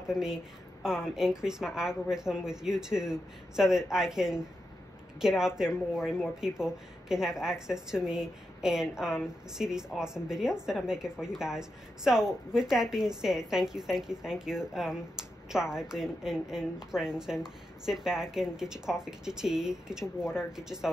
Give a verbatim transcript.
helping me um, increase my algorithm with YouTube so that I can get out there more and more people can have access to me and um, see these awesome videos that I'm making for you guys. So with that being said, thank you, thank you, thank you, um, tribe and, and, and friends, and sit back and get your coffee, get your tea, get your water, get your soda.